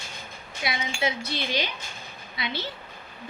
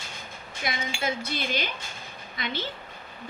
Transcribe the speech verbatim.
त्यानंतर जिरे आणि